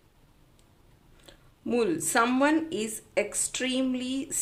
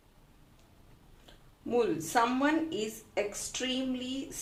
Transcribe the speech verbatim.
Mul. Someone is extremely